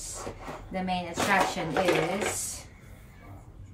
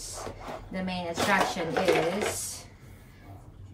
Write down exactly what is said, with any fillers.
the main attraction is